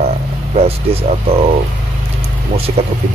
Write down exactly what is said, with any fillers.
flash disk atau musik atau video